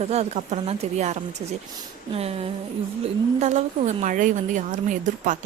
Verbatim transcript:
அதுக்கப்புறம் தான் தெரிய ஆரம்பிச்சிச்சு. இவ்வளோ இந்த அளவுக்கு மழை வந்து யாருமே எதிர்பார்க்கல.